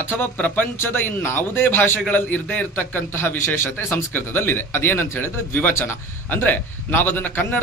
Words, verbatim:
ಅಥವಾ ಪ್ರಪಂಚದ ಇನ್ನಾವುದೇ ಭಾಷೆಗಳಲ್ಲಿ ಇರದೇ ಇರತಕ್ಕಂತಹ ವಿಶೇಷತೆ ಸಂಸ್ಕೃತದಲ್ಲಿದೆ. ಅದೇನಂತ ಹೇಳಿದ್ರೆ ದ್ವಿವಚನ. ಅಂದ್ರೆ ನಾವದನ್ನ ಕನ್ನಡ